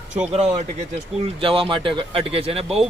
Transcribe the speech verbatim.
છોકરાઓ અટકે છે, સ્કૂલ જવા માટે અટકે છે અને બહુ